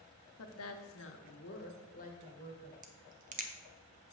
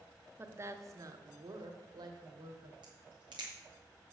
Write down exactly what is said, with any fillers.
But that's not work like the work of